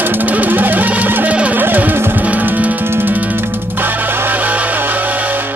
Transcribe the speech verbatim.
(no speech)